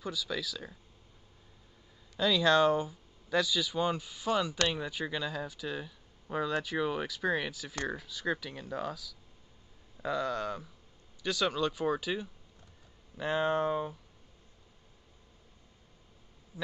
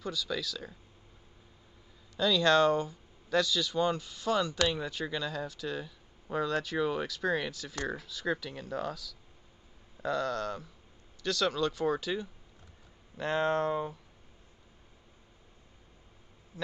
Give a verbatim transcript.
put a space there. Anyhow, that's just one fun thing that you're going to have to, well, that you'll experience if you're scripting in DOS. Uh, just something to look forward to. Now...